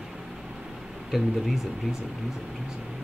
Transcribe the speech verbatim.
Tell me the reason, reason, reason, reason.